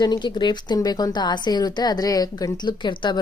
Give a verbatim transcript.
ಜನಕ್ಕೆ ಗ್ರೇಪ್ಸ್ ತಿನ್ಬೇಕು ಅಂತ ಆಸೆ ಇರುತ್ತೆ, ಆದ್ರೆ ಗಂಟ್ಲು ಕೆಡ್ತಾ